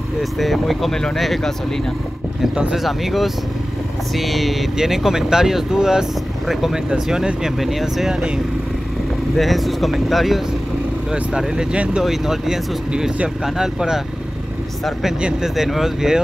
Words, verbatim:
este, muy comelones de gasolina. Entonces amigos, si tienen comentarios, dudas, recomendaciones, bienvenidas sean y dejen sus comentarios, los estaré leyendo y no olviden suscribirse al canal para estar pendientes de nuevos videos.